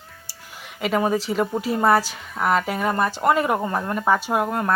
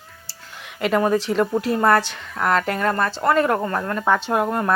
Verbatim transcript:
এটার মধ্যে ছিল পুঁটি মাছ আর ট্যাংরা মাছ, অনেক রকম মাছ, মানে পাঁচ ছ রকমের মাছ